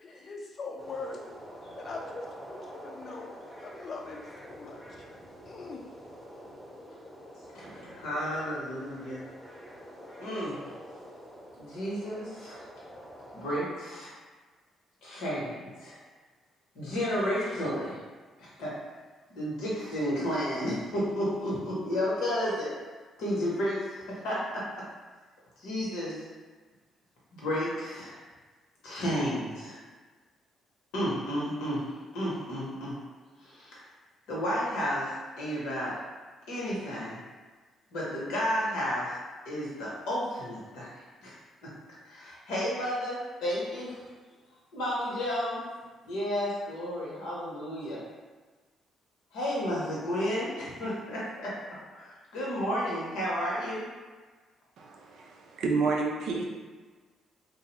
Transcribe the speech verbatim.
He is so worthy. And I just want you to know I love him so much. Mm. Hallelujah. Mm. Jesus breaks chains. Generationally. The Dixon clan. Your cousin. Teacher breaks. Jesus breaks chains. Mm, mm, mm, mm, mm, mm. The White House ain't about anything, but the God House is the ultimate thing. Hey, brother, thank you. Mama Joe. Yes, glory, hallelujah. Hey, Mother Gwen. Good morning, how are you? Good morning, Pete.